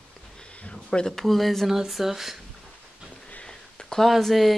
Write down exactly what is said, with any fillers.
where the pool is and all that stuff. The closet.